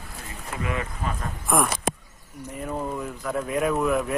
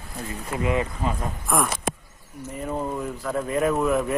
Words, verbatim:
నేను సరే వేరే